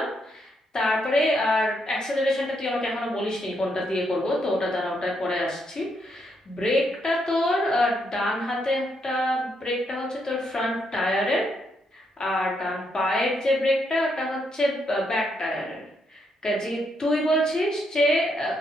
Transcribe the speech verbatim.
তারপরে আর অ্যাক্সেলারেশনটা তুই আমাকে এখনো বলিসনি কোনটা দিয়ে করবো, তো ওটা দ্বারা ওটা করে আসছি। ব্রেকটা তোর ডান হাতে একটা ব্রেকটা হচ্ছে তোর ফ্রন্ট টায়ারের, আর ডান পায়ের যে ব্রেকটা ওটা হচ্ছে ব্যাক টায়ারের। কাজে তুই বলছিস যে